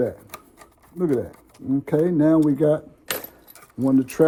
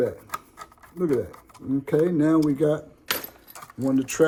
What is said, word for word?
Look at that. Okay, now we got one to try.